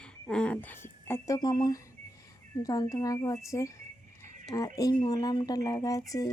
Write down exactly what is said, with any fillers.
এত কোমর যন্ত্রণা করছে আর এই মলমটা লাগাচ্ছি